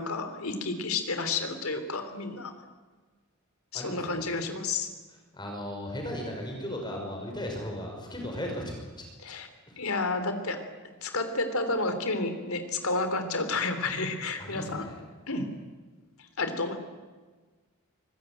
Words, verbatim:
なんか生き生きしてらっしゃるというか、みんなそんな感じがします。あの下手に言ったら隠居とかもうリタイアした方がスキルの早いとかっていやーだって使ってた頭が急にね使わなくなっちゃうとやっぱり皆さんあると思う。